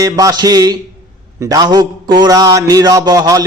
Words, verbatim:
বাসি ডাহুক কোরা নীরব হলে